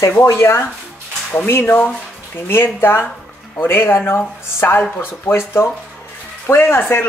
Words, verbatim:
cebolla, comino, pimienta, orégano, sal por supuesto. Pueden hacer